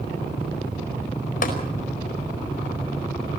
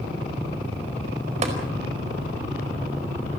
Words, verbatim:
(no speech)